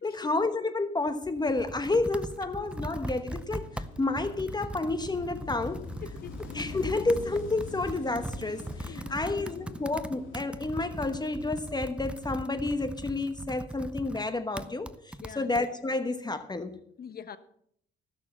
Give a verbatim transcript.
Like, how is it even possible? I just somehow not get it. It's like my tita punishing the tongue. That is something so disastrous. I just hope uh, in my culture it was said that somebody is actually said something bad about you. So Yeah. that's why this happened. Yeah.